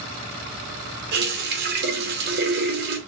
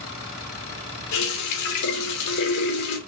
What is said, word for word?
(no speech)